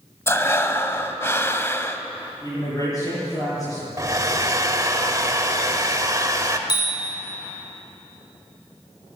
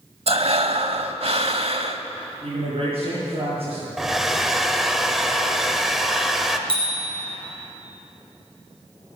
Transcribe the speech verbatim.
Even the great Saint Francis.